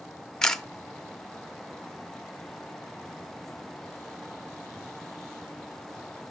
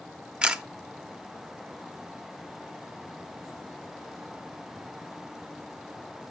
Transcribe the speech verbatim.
(no speech)